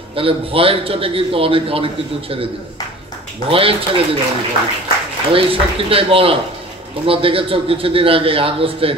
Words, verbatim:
তাহলে ভয়ের চোটে কিন্তু অনেক অনেক কিছু ছেড়ে দিবে, ভয়ের ছেড়ে দেবে অনেক অনেক। এই শক্তিটাই বড়। তোমরা দেখেছো কিছুদিন আগে আগস্টে